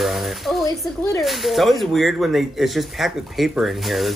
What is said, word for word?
on it. Oh, it's a glitter gold. It's always weird when they, it's just packed with paper in here. There's